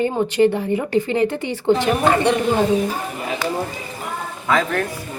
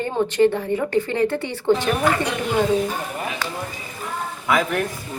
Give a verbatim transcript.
మేము వచ్చే దారిలో టిఫిన్ అయితే తీసుకొచ్చాము. అందరు ఉన్నారు. Hi friends,